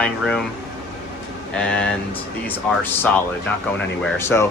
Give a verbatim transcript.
room, and these are solid, not going anywhere. So